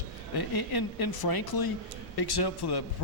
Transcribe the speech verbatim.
And, and, and frankly, except for the